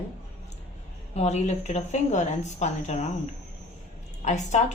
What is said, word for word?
Maury lifted a finger and spun it around. I started